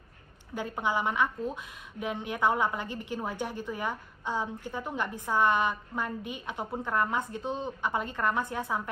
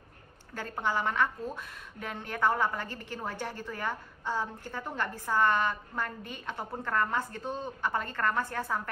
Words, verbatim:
dari pengalaman aku, dan ya tau lah apalagi bikin wajah gitu ya, um, kita tuh nggak bisa mandi ataupun keramas gitu, apalagi keramas ya sampai